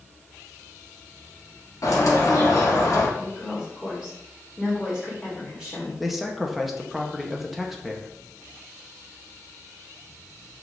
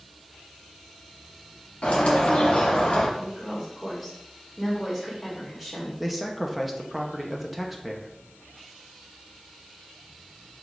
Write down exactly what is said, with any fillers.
Sure, well, girls, of course. No boys could ever have shown. They sacrificed the property of the taxpayer.